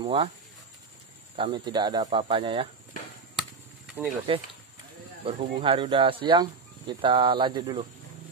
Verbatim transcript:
Semua kami tidak ada apa-apanya ya. Ini oke. Berhubung hari udah siang, kita lanjut dulu.